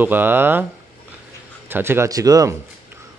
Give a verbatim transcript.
가 자체가 지금